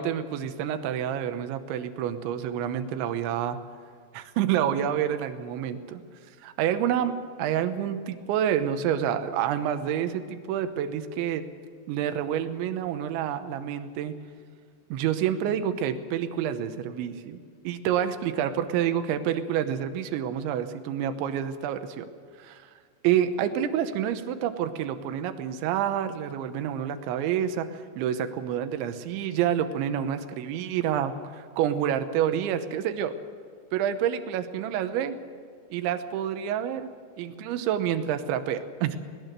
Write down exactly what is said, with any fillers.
Te me pusiste en la tarea de verme esa peli pronto, seguramente la voy a, la voy a ver en algún momento. ¿Hay alguna, hay algún tipo de, no sé, o sea, además de ese tipo de pelis que le revuelven a uno la, la mente, yo siempre digo que hay películas de servicio. Y te voy a explicar por qué digo que hay películas de servicio y vamos a ver si tú me apoyas esta versión. Eh, hay películas que uno disfruta porque lo ponen a pensar, le revuelven a uno la cabeza, lo desacomodan de la silla, lo ponen a uno a escribir, a conjurar teorías, qué sé yo. Pero hay películas que uno las ve y las podría ver incluso mientras trapea.